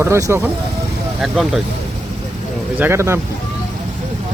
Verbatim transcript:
ঘটনা হয়েছে কখন? এক ঘন্টা হয়েছে। এই জায়গাটার নাম কি?